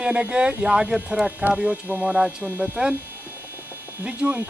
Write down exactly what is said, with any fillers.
የነገ የአገር ተረካቢዎች በመሆናቸው መጠን ልጁ